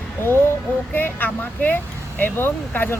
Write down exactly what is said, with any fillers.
ও ওকে আমাকে এবং কাজল